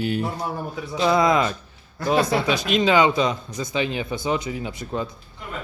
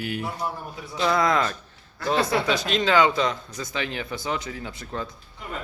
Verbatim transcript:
I... Normalna motoryzacja. Tak, to są też inne auta ze stajni F S O, czyli na przykład